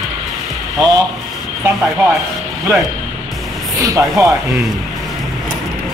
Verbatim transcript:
好，三百块，不对，四百块。嗯。